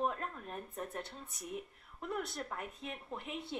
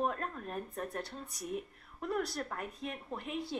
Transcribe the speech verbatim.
或让人啧啧称奇。无论是白天或黑夜。